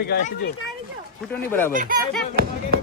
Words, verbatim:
ફૂટો નહીં બરાબર.